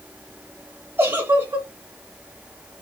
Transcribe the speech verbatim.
(no speech)